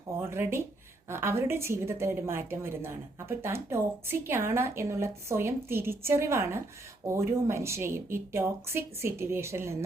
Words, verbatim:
Already അവരുടെ ജീവിതത്തിന് ഒരു മാറ്റം വരുന്നതാണ്. അപ്പോൾ താൻ ടോക്സിക് ആണ് എന്നുള്ള സ്വയം തിരിച്ചറിവാണ് ഓരോ മനുഷ്യരെയും ഈ ടോക്സിക് സിറ്റുവേഷനിൽ നിന്ന്